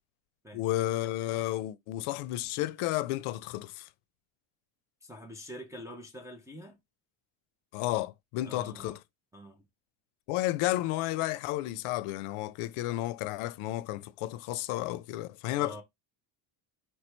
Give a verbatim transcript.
و... ماشي. وصاحب الشركة بنته هتتخطف. صاحب الشركة اللي هو بيشتغل فيها. اه بنته اه. هتتخطف. اه. هو هيرجع ان هو بقى يحاول يساعده، يعني هو كده كده ان هو كان عارف ان هو كان في القوات الخاصة بقى وكده، فهنا بقى اه.